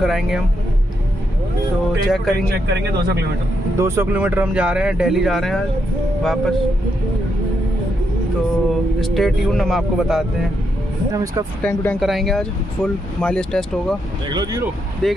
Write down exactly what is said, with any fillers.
कराएंगे हम, तो चेक करेंगे चेक करेंगे दो सौ किलोमीटर दो सौ किलोमीटर हम जा रहे हैं, दिल्ली जा रहे हैं वापस। तो स्टे ट्यून, हम आपको बताते हैं। हम इसका टैंक टू टैंक कराएंगे आज, फुल माइलेज टेस्ट होगा। देख लो जीरो देख